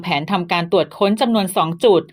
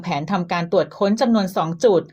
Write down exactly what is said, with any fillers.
แผนทำการตรวจค้นจำนวนสองจุด